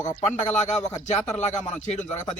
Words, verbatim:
ఒక పండగలాగా ఒక జాతరలాగా మనం చేయడం జరుగుతుంది.